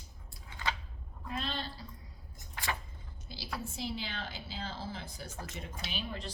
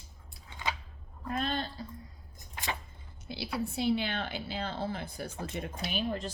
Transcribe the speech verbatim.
Right. But you can see now, it now almost says legit a queen. We're just